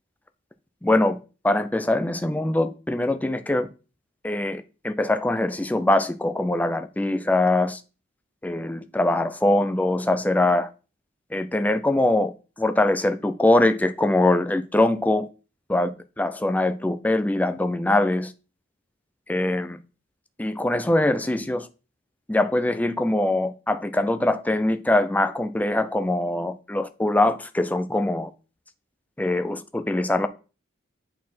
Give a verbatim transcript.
Bueno, para empezar en ese mundo, primero tienes que eh, empezar con ejercicios básicos como lagartijas, el trabajar fondos, hacer a- eh, tener como fortalecer tu core, que es como el, el tronco, toda la zona de tu pelvis, abdominales. eh, y con esos ejercicios ya puedes ir como aplicando otras técnicas más complejas como los pull-ups, que son como eh, us- utilizar